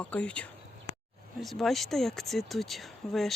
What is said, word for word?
Ось бачите, як цвітуть вишні.